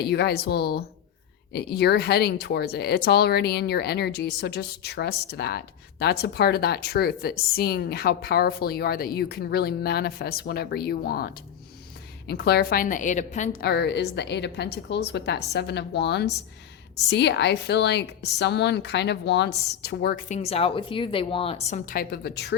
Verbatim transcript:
You guys will, you're heading towards it. It's already in your energy. So just trust that. That's a part of that truth, that seeing how powerful you are, that you can really manifest whatever you want. And clarifying the eight of pent or is the eight of pentacles with that seven of wands. See, I feel like someone kind of wants to work things out with you. They want some type of a truth.